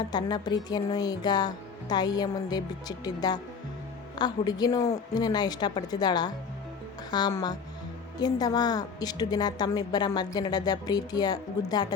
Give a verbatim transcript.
ತನ್ನ ಪ್ರೀತಿಯನ್ನು ಈಗ ತಾಯಿಯ ಮುಂದೆ ಬಿಚ್ಚಿಟ್ಟಿದ್ದ. ಆ ಹುಡುಗಿನೂ ನಿನ್ನ ಇಷ್ಟಪಡ್ತಿದ್ದಾಳ? ಹಾಂ ಅಮ್ಮ ಎಂದವ. ಇಷ್ಟು ದಿನ ತಮ್ಮಿಬ್ಬರ ಮಧ್ಯೆ ನಡೆದ ಪ್ರೀತಿಯ ಗುದ್ದಾಟ